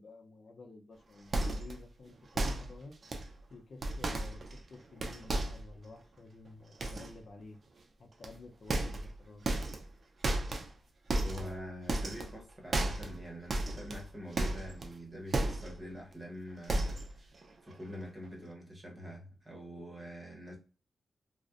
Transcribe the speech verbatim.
بقى مرعبة للبشر، دي بشر بتتطور في كشف تكتشف في جسم البشر ولا وحش لازم تتغلب عليه حتى قبل التواصل بالاضطرار. وده بيفسر عادة، يعني أنا كنت معاك في الموضوع ده، يعني ده بيفسر ليه الأحلام في كل مكان بتبقى متشابهة، أو الناس